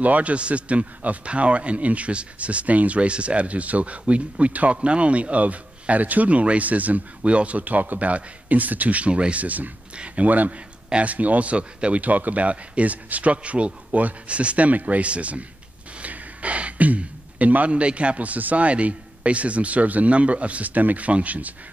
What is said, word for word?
larger system of power and interest sustains racist attitudes. So we, we talk not only of attitudinal racism, we also talk about institutional racism. And what I'm asking also that we talk about is structural or systemic racism. In modern-day capitalist society, racism serves a number of systemic functions.